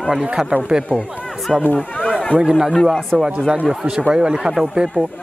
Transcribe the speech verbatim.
walikata upepo, sababu wengi najua sio wachezaji official, kwa hiyo walikata upepo